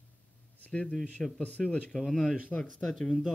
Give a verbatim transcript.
Следующая посылочка, она шла, кстати, в